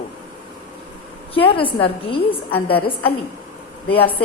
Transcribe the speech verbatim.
Here is Nargis and there is Ali. They are